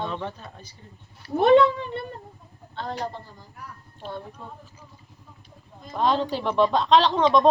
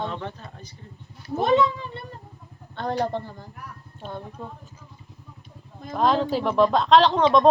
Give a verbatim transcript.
Mga bata, ice cream. Wala nga laman. Ah, wala pang laman. Sabi ko. Paano tayo bababa? Akala ko nga bababa.